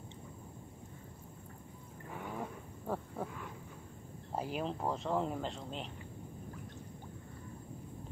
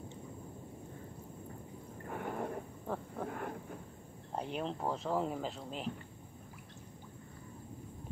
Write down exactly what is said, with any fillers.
Hay un pozón y me sumí.